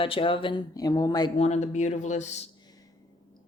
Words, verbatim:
Dutch oven, and we'll make one of the beautifulest